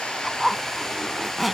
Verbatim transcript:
(no speech)